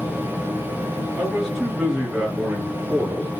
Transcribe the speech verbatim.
I was too busy that morning for portals.